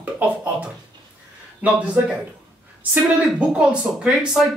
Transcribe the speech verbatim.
of author. Now this is the character. Similarly, book also, credit side